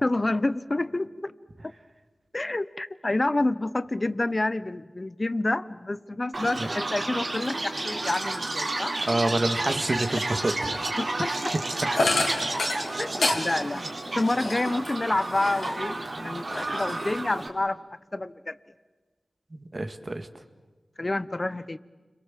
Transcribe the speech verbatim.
يا نهار أسود! أي نعم أنا اتبسطت جدًا يعني بال بالgame ده، بس في نفس الوقت أنت أكيد واصل لك إحساسي عامل إزاي صح؟ آه، ما أنا حاسس إنِّك اتبسطتِ. لا، لا، بس المرّة الجاية ممكن نلعب بقى وإيه، يعني تبقى كده قدّامي علشان أعرف أكسبك بجد يعني. قشطة، قشطة. خلّينا نكررها تاني.